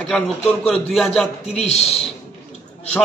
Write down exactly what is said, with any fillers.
একটা নতুন করে দুই হাজার তিরিশ